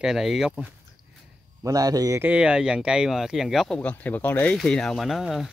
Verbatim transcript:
Cây này gốc. Bữa nay thì cái dàn cây mà cái dàn gốc không con thì bà con để ý khi nào mà nó